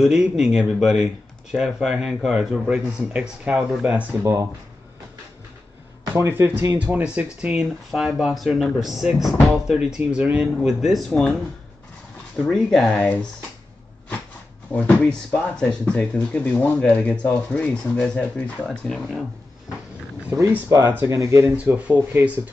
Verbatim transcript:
Good evening, everybody. Shadow Fire Hand Cards. We're breaking some Excalibur basketball. twenty fifteen twenty sixteen five boxer number six. All thirty teams are in. With this one, three guys, or three spots, I should say, because it could be one guy that gets all three. Some guys have three spots. You never know. Three spots are going to get into a full case of